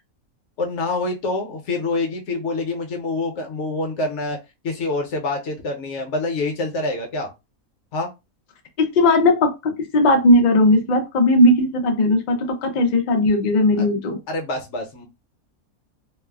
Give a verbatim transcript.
और ना हुई तो फिर रोएगी, फिर बोलेगी मुझे मूव क मूव ऑन करना है, किसी और से बातचीत करनी है। मतलब यही चलता रहेगा क्या? हाँ? इसके बाद मैं पक्का किससे बात नहीं करूंगी, इसके बाद कभी भी किसी से बात नहीं करूंगी, उसके बाद तो पक्का तेरे से शादी होगी अगर मेरी अ हुई तो। अरे बस, बस।